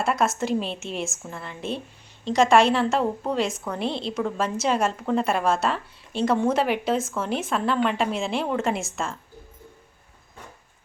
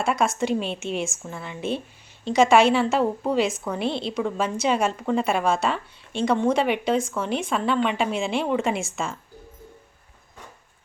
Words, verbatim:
తర్వాత కస్తూరి మేతి వేసుకున్నానండి. ఇంకా తగినంత ఉప్పు వేసుకొని ఇప్పుడు మంచిగా కలుపుకున్న తర్వాత ఇంకా మూత పెట్టేసుకొని సన్న మంట మీదనే ఉడకనిస్తా.